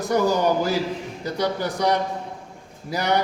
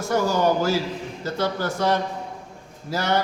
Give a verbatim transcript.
कसा व्हावा होईल त्याचा प्रसार ज्ञान